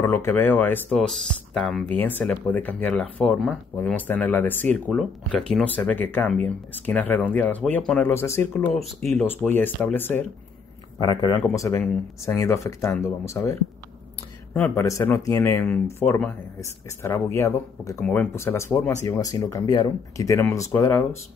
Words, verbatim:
Por lo que veo, a estos también se le puede cambiar la forma. Podemos tenerla de círculo, aunque aquí no se ve que cambien. Esquinas redondeadas. Voy a ponerlos de círculos y los voy a establecer para que vean cómo se ven, se han ido afectando. Vamos a ver. No, al parecer no tienen forma. Es, estará bugueado porque como ven puse las formas y aún así no cambiaron. Aquí tenemos los cuadrados.